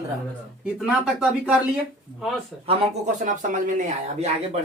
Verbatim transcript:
इतना तक तो अभी कर लिए। हाँ सर। हम हमको क्वेश्चन अब समझ में नहीं आया, अभी आगे बढ़